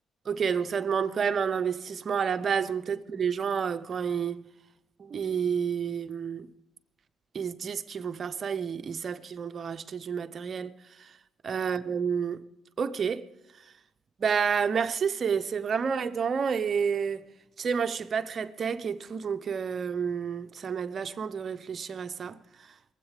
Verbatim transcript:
Ok, donc ça demande quand même un investissement à la base. Donc peut-être que les gens, euh, quand ils, ils, ils se disent qu'ils vont faire ça, ils, ils savent qu'ils vont devoir acheter du matériel. Euh, ok. Bah merci, c'est c'est vraiment aidant et tu sais moi je suis pas très tech et tout donc euh, ça m'aide vachement de réfléchir à ça.